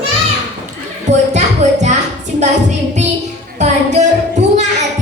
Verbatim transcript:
Bocah-bocah simbah Srimpi banjur bunga ati.